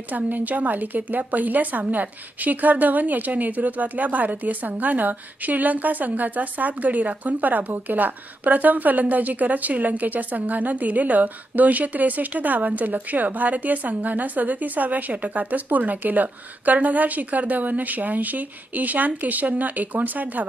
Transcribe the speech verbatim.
सामन्यांच्या मालिकेतल्या पहिल्या सामन्यात शिखर धवन याच्या नेतृत्वातल्या भारतीय संघानं श्रीलंका संघाचा सात गडी राखून पराभव केला. प्रथम फलंदाजी करत श्रीलंकेच्या संघानं दिलेलं दोनशे त्रेसष्ट धावांचं लक्ष्य भारतीय संघानं सदतीसाव्या षटकातच पूर्ण केलं. कर्णधार शिखर धवननं शहाऐंशी, ईशान किशननं एकोणसाठ धावा